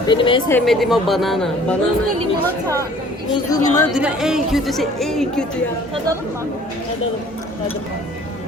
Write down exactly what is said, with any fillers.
Benim en sevmediğim o banana. Banana. Buzlu limonata. Buzlu limonata en kötü şey, en kötü ya. Tadalım mı? Tadalım. Tadalım.